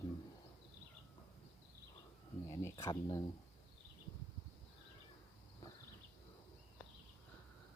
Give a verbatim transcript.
นี่อันนี้คันหนึ่ง